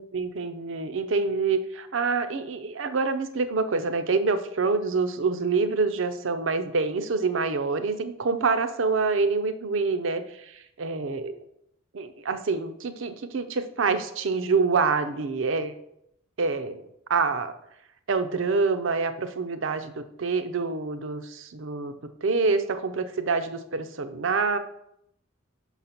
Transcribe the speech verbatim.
Entendi, entendi. Ah, e e agora me explica uma coisa, né, Game of Thrones, os os livros já são mais densos e maiores em comparação a Anne with We, né. Eh, e assim, que que que que te faz te enjoar ali? É é a é o drama, é a profundidade do te do dos do do texto, a complexidade dos personagens?